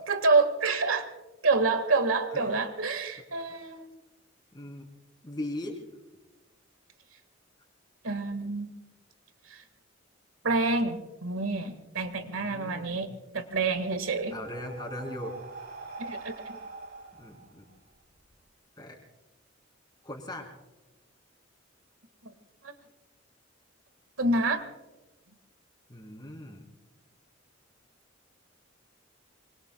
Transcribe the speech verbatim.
ก็จุกเกือบแล้วเกือบแล้วเกือบแล้วหวีแปลงนี่แปลงแต่งหน้าประมาณนี้แต่แปลงเฉยๆเอาเรื่องเอาเรื่องอยู่แปลงขนสัตว์สุนัข